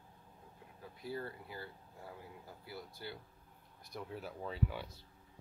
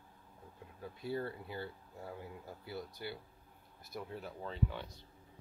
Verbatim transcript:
I put it up here, and here, I mean, I feel it too. I still hear that whirring noise.